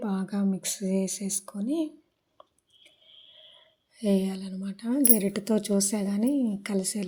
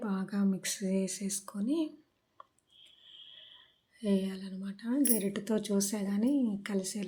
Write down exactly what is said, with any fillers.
బాగా మిక్స్ చేసేసుకొని వేయాలన్నమాట. గరిటెతో చూసే కానీ కలిసే